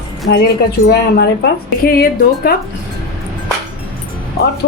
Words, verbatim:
नारियल का चूरा है हमारे पास। देखिए ये दो कप और